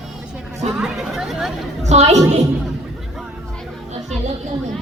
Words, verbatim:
ขออีกโอเคเริ่มเริ่มเลย